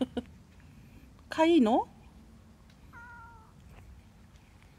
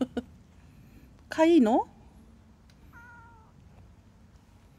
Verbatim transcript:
かいの？